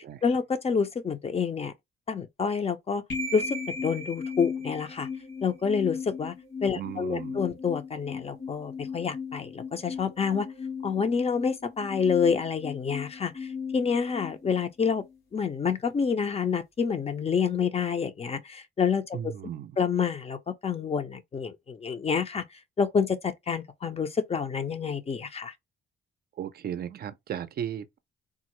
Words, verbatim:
ใช่แล้วเราก็จะรู้สึกเหมือนตัวเองเนี่ยต่ำต้อยแล้วก็รู้สึกเหมือนโดนดูถูกเนี่ยแหละค่ะเราก็เลยรู้สึกว่าเวลาอืเขานัดรวมมตัวกันเนี่ยเราก็ไม่ค่อยอยากไปเราก็จะชอบอ้างว่าอ๋อวันนี้เราไม่สบายเลยอะไรอย่างเงี้ยค่ะทีเนี้ยค่ะเวลาที่เราเหมือนมันก็มีนะคะนัดที่เหมือนมันเลี่ยงไม่ได้อย่างเงี้ยแล้วเราจะอืรู้สึกม ประหม่าแล้วก็กังวลอะอย่างอย่างอย่างเงี้ยค่ะเราควรจะจัดการกับความรู้สึกเหล่านั้นยังไงดีอะคะ โอเคเลยครับจากที่